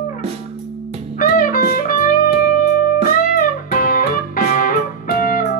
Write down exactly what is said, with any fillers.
(no speech)